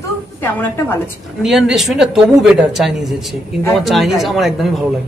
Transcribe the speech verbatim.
তেমন একটা ভালো ছিল। ইন্ডিয়ান রেস্টুরেন্টটা তবু বেটার চাইনিজের চেয়ে, কিন্তু আমার চাইনিজ আমার একদমই ভালো লাগে।